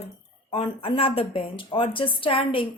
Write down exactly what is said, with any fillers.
on another bench or just standing